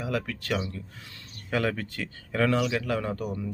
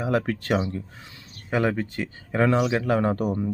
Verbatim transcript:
అలా పిచ్చి ఆమెకి, అలా పిచ్చి ఇరవై నాలుగు గంటలు అవి నాతో